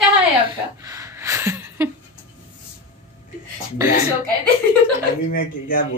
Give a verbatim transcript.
क्या है आपका? मैं क्या